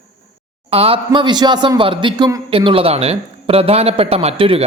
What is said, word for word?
ആത്മവിശ്വാസം വർദ്ധിക്കും എന്നുള്ളതാണ് പ്രധാനപ്പെട്ട മറ്റൊരു കാര്യം.